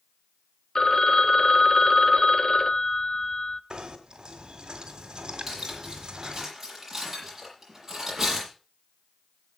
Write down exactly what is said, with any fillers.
(no speech)